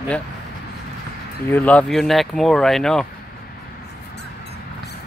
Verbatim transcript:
Yeah. You love your neck more, I know.